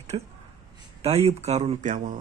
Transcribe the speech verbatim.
Type karun piawa